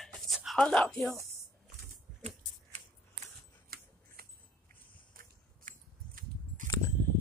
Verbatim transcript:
It's hot out here.